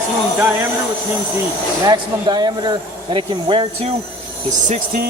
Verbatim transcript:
Maximum diameter, which means the maximum diameter that it can wear to, is sixteen.